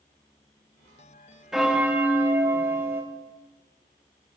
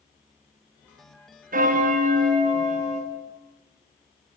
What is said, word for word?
(no speech)